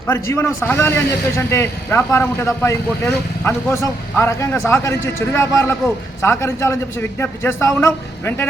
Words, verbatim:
మరి జీవనం సాగాలి అని చెప్పేసి అంటే వ్యాపారం ఉంటే తప్ప ఇంకోటి లేదు. అందుకోసం ఆ రకంగా సహకరించి చిరు వ్యాపారులకు సహకరించాలని చెప్పేసి విజ్ఞప్తి చేస్తూ ఉన్నాం. వెంటనే